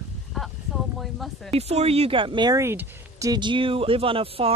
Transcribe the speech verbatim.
Before you got married, did you live on a farm?